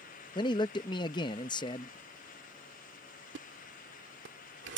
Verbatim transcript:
Then he looked at me again and said,